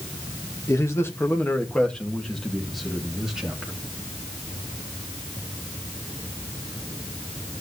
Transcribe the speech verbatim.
It is this preliminary question which is to be considered in this chapter.